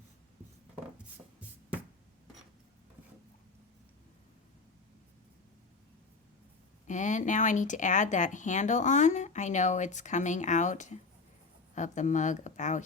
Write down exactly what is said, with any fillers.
And now I need to add that handle on. I know it's coming out of the mug about